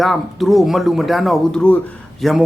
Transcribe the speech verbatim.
ဒါသူတို့မလူမတန်းတော့ဘူးသူတို့ရမ